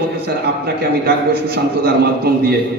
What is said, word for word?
Sir আপনাকে আমি ডাকবো সুশান্তদার মাধ্যম দিয়ে।